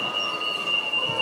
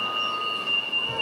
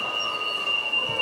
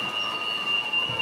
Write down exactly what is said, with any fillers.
(no speech)